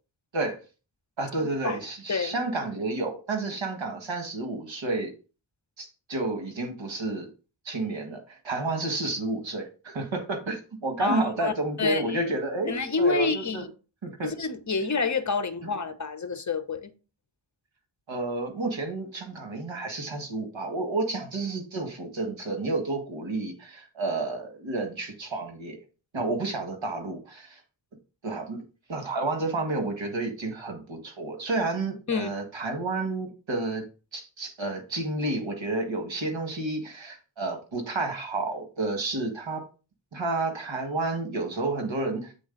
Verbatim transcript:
对啊，对对对，对，香港也有，但是香港三十五岁就已经不是青年了，台湾是四十五岁，我刚好在中间，我就觉得，哎，可能因为就是也越来越高龄化了吧，这个社会。呃，目前香港应该还是三十五吧。我我讲这是政府政策，你有多鼓励呃人去创业？那我不晓得大陆，对啊，那台湾这方面我觉得已经很不错了。虽然呃台湾的呃经历，我觉得有些东西呃不太好的是它，它台湾有时候很多人